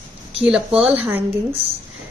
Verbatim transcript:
கீழே pearl hangings,